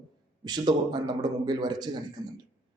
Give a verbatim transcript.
വിശുദ്ധ ഖുർആൻ നമ്മുടെ മുമ്പിൽ വരച്ച് കാണിക്കുന്നുണ്ട്.